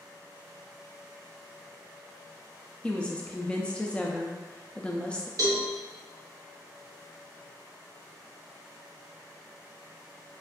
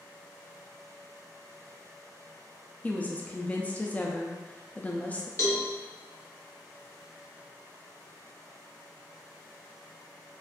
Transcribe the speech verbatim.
He was as convinced as ever that unless the